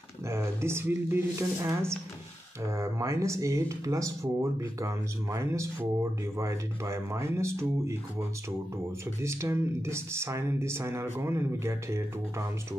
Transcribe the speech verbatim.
uh, this will be written as uh, minus eight plus four becomes minus four divided by minus two equals to two. So this time this sign and this sign are gone and we get here two times two.